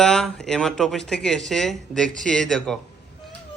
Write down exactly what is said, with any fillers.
এমাত্র office থেকে এসে দেখছি এই দেখো